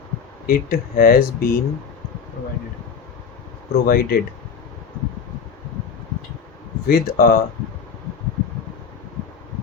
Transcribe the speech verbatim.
It has been provided provided with a